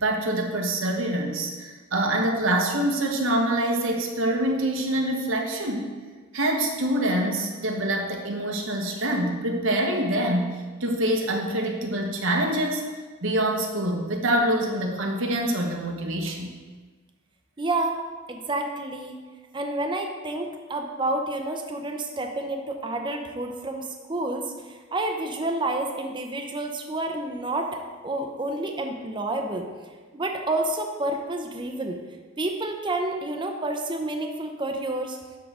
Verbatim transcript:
but through the perseverance. Uh, and the classroom such normalize the experimentation and reflection, help students develop the emotional strength, preparing them to face unpredictable challenges beyond school without losing the confidence or the motivation. Yeah, exactly. And when I think about you know students stepping into adulthood from schools, I visualize individuals who are not o- only employable but also purpose driven. People can you know pursue meaningful careers,